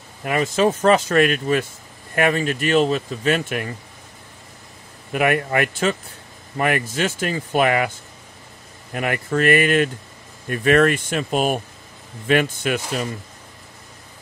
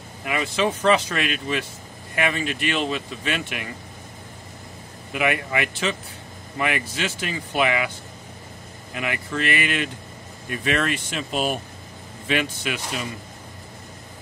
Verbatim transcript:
And I was so frustrated with having to deal with the venting that I, I took my existing flask and I created a very simple vent system